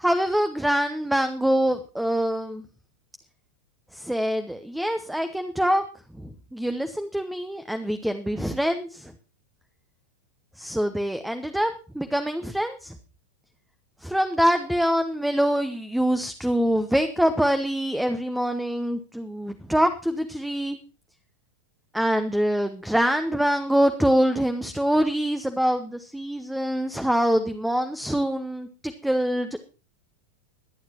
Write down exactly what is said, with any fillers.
However, Grand Mango uh, said, "Yes, I can talk. You listen to me and we can be friends." So they ended up becoming friends. From that day on, Milo used to wake up early every morning to talk to the tree, and uh, Grand Mango told him stories about the seasons, how the monsoon tickled